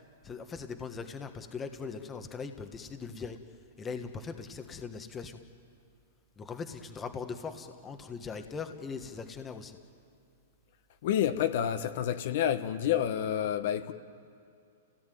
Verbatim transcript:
Ça, en fait, ça dépend des actionnaires, parce que là, tu vois, les actionnaires, dans ce cas-là, ils peuvent décider de le virer. Et là, ils ne l'ont pas fait parce qu'ils savent que c'est l'homme de la situation. Donc, en fait, c'est une question de rapport de force entre le directeur et les, ses actionnaires aussi. Oui, après, tu as certains actionnaires, ils vont te dire, euh, bah écoute,